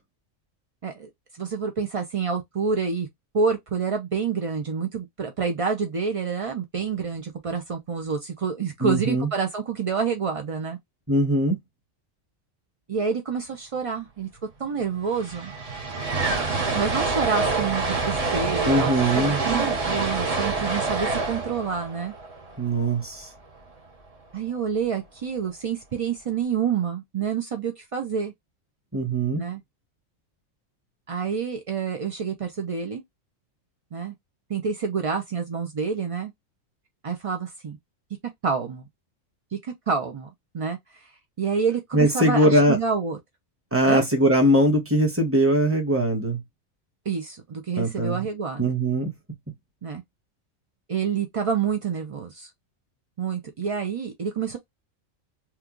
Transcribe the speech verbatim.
É, se você for pensar, assim, em altura e corpo, ele era bem grande, muito pra pra idade dele, ele era bem grande em comparação com os outros, inclu inclusive em Uhum. comparação com o que deu a reguada, né. Uhum. E aí ele começou a chorar, ele ficou tão nervoso mas não chorar, assim, de tristeza e tal, chorar Uhum. de nervoso, assim, de não saber se controlar, né. Nossa. Aí eu olhei aquilo sem experiência nenhuma, né, não sabia o que fazer, Uhum. né. Aí, eh, eu cheguei perto dele, né, tentei segurar, assim, as mãos dele, né, aí falava assim: "Fica calmo, fica calmo", né. E aí ele Mas começava a segurar xingar o outro. ah, Hã? segurar a mão do que recebeu a reguada. Isso, do que Ah, tá. recebeu a reguada, Uhum. né. Ele estava muito nervoso, muito. E aí ele começou